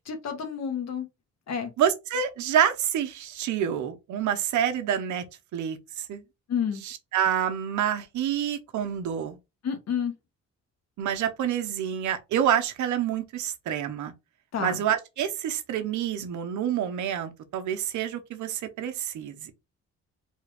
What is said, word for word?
De todo mundo. É. Você já assistiu uma série da Netflix Hum. da Marie Kondo? Mm-mm. Uma japonesinha, eu acho que ela é muito extrema, mas Tá. eu acho que esse extremismo no momento talvez seja o que você precise.